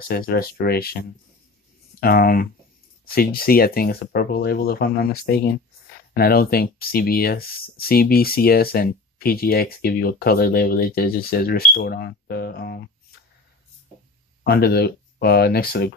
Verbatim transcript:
Access Restoration. Um, C G C, I think it's a purple label if I'm not mistaken. And I don't think C B S, C B C S and P G X give you a color label. It just says restored on the, um, under the, uh, next to the